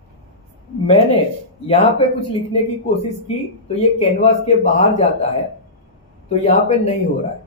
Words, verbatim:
मैंने यहाँ पे कुछ लिखने की कोशिश की तो ये कैनवास के बाहर जाता है, तो यहाँ पे नहीं हो रहा है।